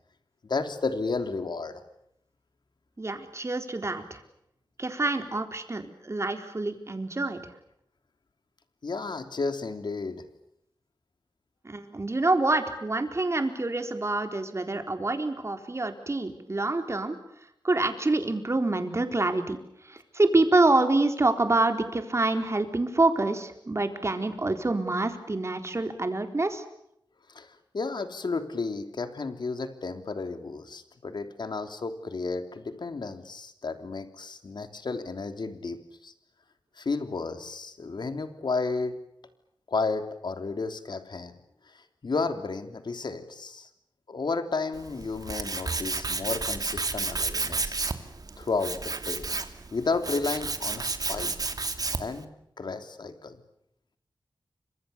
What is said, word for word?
That's the real reward. Yeah, cheers to that. Caffeine optional, life fully enjoyed. Yeah, cheers indeed. And you know what? One thing I'm curious about is whether avoiding coffee or tea long term could actually improve mental clarity. See, people always talk about the caffeine helping focus, but can it also mask the natural alertness? Yeah, absolutely. Caffeine gives a temporary boost, but it can also create dependence that makes natural energy dips feel worse. When you quiet, quiet or reduce caffeine, your brain resets. Over time, you may notice more consistent alertness throughout the day without relying on a spike and crash cycle.